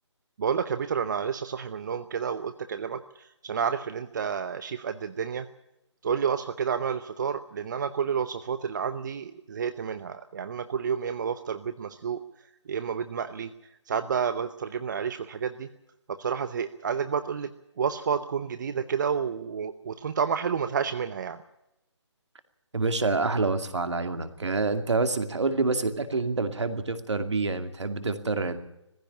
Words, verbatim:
بقول لك يا بيتر، انا لسه صاحي من النوم كده وقلت اكلمك عشان اعرف ان انت شيف قد الدنيا. تقول لي وصفه كده اعملها للفطار، لان انا كل الوصفات اللي عندي زهقت منها. يعني انا كل يوم يا اما بفطر بيض مسلوق، يا اما بيض مقلي، ساعات بقى بفطر جبنه قريش والحاجات دي. فبصراحه زهقت، عايزك بقى تقول لي وصفه تكون جديده كده و... وتكون طعمها حلو وما ازهقش منها يعني. يا باشا، احلى وصفة على عيونك. آه، انت بس بتقول لي بس الاكل اللي انت بتحب تفطر بيه، يعني بتحب تفطر